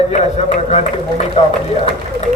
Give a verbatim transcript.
अशा प्रकारची भूमिका आपली आहे.